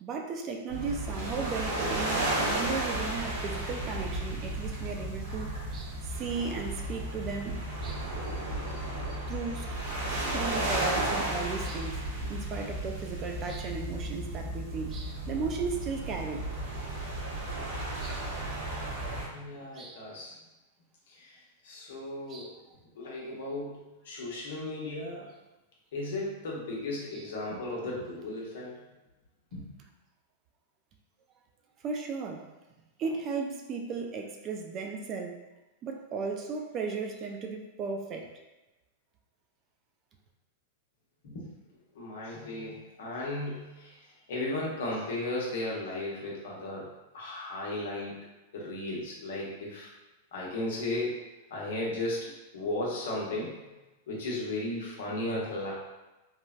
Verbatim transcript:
But this technology is somehow benefiting us even though we don't have physical connection. At least we are able to see and speak to them through screen calls and all these things, in spite of the physical touch and emotions that we feel. The emotion is still carried. Yeah, it does. So, like about social media, is it the biggest example of the dual effect? For sure, it helps people express themselves but also pressures them to be perfect. Might be. And everyone compares their life with other highlight reels. Like, if I can say I have just watched something which is very funny or hilarious,